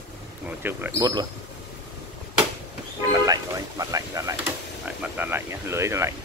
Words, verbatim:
Ngồi trước lạnh bốt luôn. Cái mặt lạnh thôi, mặt lạnh ra lạnh, đấy, mặt ra lạnh nhé, lưới ra lạnh.